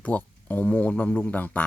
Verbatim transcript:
พวกฮอร์โมนบำรุงต่างๆ